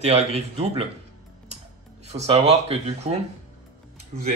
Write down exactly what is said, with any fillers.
terre à griffe double. Il faut savoir que du coup, je vous ai